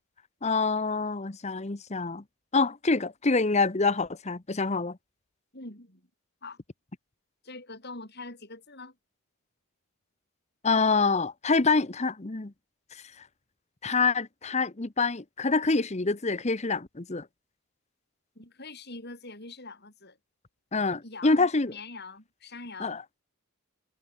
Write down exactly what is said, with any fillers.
嗯，我想一想，哦，这个这个应该比较好猜，我想好了。嗯，好，这个动物它有几个字呢？呃，它一般它嗯，它它一般可它可以是一个字，也可以是两个字。你可以是一个字，也可以是两个字。嗯，因为它羊、是一个绵羊、山羊。呃